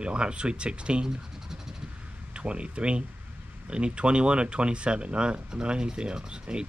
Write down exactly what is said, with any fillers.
We don't have Sweet sixteen. twenty-three. I need twenty-one or twenty-seven, not, not anything else. eight.